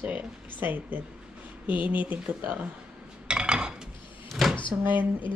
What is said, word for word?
So, excited. Iinitin ko to. So, ngayon,